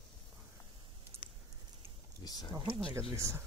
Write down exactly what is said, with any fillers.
Vissza. Ahol enged vissza.